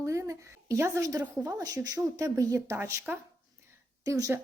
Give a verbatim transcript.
хвилини. І я завжди рахувала, що якщо у тебе є тачка, ти вже